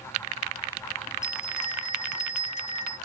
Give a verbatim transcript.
(no speech)